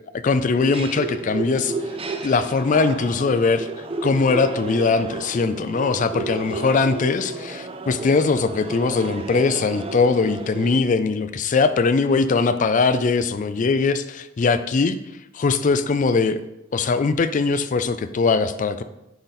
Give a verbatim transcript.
Contribuye mucho a que cambies la forma incluso de ver cómo era tu vida antes, siento, ¿no? O sea, porque a lo mejor antes, pues tienes los objetivos de la empresa y todo, y te miden y lo que sea, pero anyway te van a pagar, llegues o no llegues. Y aquí justo es como de, o sea, un pequeño esfuerzo que tú hagas para que